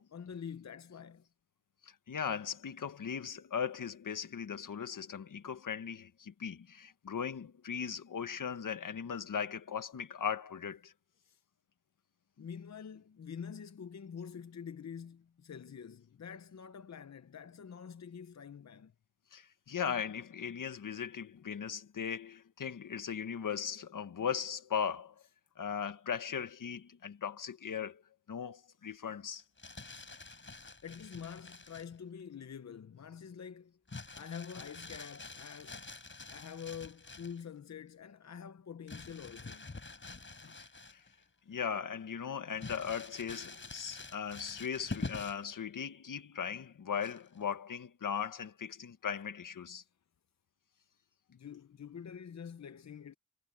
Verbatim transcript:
on the leaf. That's why. Yeah, and speak of leaves, Earth is basically the solar system, eco-friendly hippie, growing trees, oceans, and animals like a cosmic art project. Meanwhile, Venus is cooking four hundred sixty degrees Celsius. That's not a planet, that's a non sticky frying pan. Yeah, and if aliens visit Venus, they think it's a universe, a worst spa, uh, pressure, heat, and toxic air, no f- refunds. At least Mars tries to be livable. Mars is like, I have a ice caps, I have, I have a cool sunsets, and I have potential also. Yeah, and you know, and the Earth says, uh, "Sweet, uh, sweetie, keep trying while watering plants and fixing climate issues." Ju- Jupiter is just flexing.